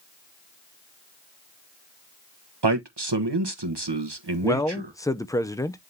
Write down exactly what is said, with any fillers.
Cite some instances in well, nature. Well, said the president,